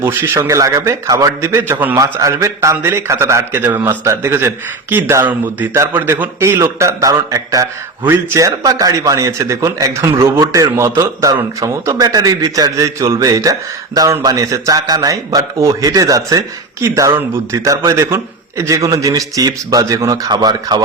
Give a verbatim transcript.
বড়শির সঙ্গে লাগাবে, খাবার দিবে, যখন মাছ আসবে টান দিলেই খাঁচাটা আটকে যাবে মাছটা। দেখেছেন কি দারুণ বুদ্ধি। তারপরে দেখুন এই লোকটা দারুণ একটা হুইল চেয়ার বা গাড়ি বানিয়েছে, দেখুন একদম রোবটের মতো, দারুণ, সম্ভবত ব্যাটারি রিচার্জেই চলবে, এটা দারুণ বানিয়েছে। চাকা নাই বাট ও হেঁটে যাচ্ছে, কি দারুণ বুদ্ধি। তারপরে দেখুন যে কোনো জিনিস, চিপস বা যে কোনো খাবার খাবার